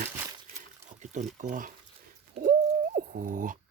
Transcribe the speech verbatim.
ออกที่ต้นกอโอ้โห